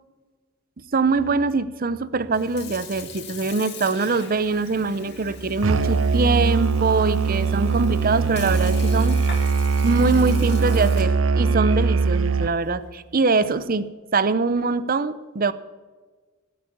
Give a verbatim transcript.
Son muy buenos y son súper fáciles de hacer, si te soy honesta, uno los ve y uno se imagina que requieren mucho tiempo y que son complicados, pero la verdad es que son muy, muy simples de hacer y son deliciosos, la verdad. Y de eso sí, salen un montón de